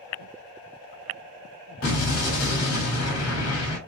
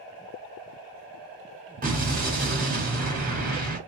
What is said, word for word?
(no speech)